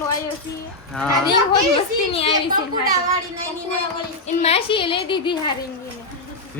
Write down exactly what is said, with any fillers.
આયો સી હારી હોત મસ્તી ની આવી છે વાળી નઈ ની ઇન માસી લઈ દીધી હારી ની